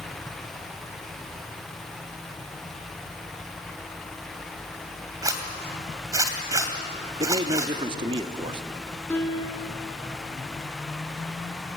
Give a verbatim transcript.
It made no difference to me, of course.